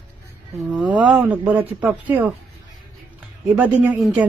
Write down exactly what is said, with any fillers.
Wow, nagbalat si Papsi, oh. Iba din yung Indian